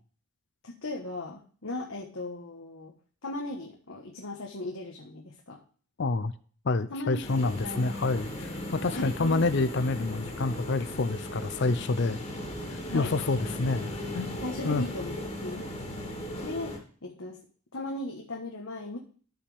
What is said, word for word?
例えば、な、えっと、玉ねぎを一番最初に入れるじゃないですか。ああ、はい、玉ねぎ最初なんですね。はい。まあ、確かに玉ねぎ炒めるのに時間かかりそうですから、最初で良はい。さそうですね。最初うん。でいいと思います。で、えっと、玉ねぎ炒める前に、